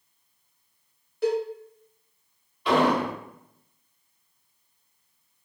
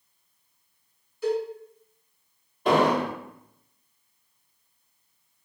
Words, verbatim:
(no speech)